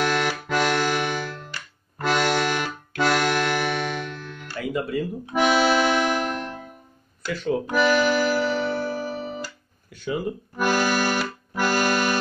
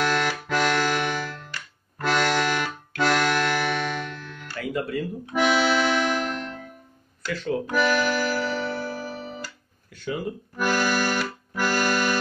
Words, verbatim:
Ainda abrindo. Fechou. Fechando.